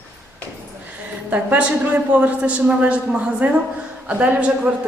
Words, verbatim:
Так, перший, другий поверх це ще належить магазинам, а далі вже квартира.